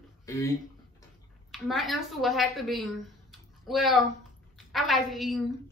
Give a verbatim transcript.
Eat. My answer would have to be, well, I like to eat